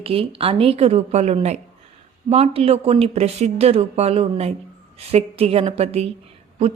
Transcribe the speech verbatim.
కి అనేక రూపాలు ఉన్నాయి. వాటిలో కొన్ని ప్రసిద్ధ రూపాలు ఉన్నాయి. శక్తి గణపతి,